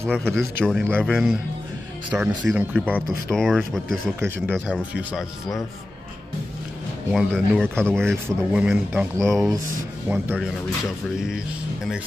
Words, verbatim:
Left for this Jordan eleven. Starting to see them creep out the stores, but this location does have a few sizes left. One of the newer colorways for the women, Dunk Lows, one thirty on the retail for these. And they